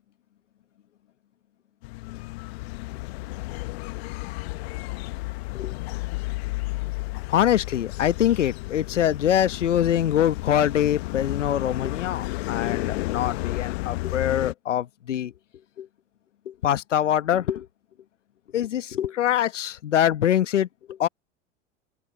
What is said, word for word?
Honestly, I think it it's uh, just using good quality Pinot Romagna and not being afraid of the pasta water. Is this scratch that brings it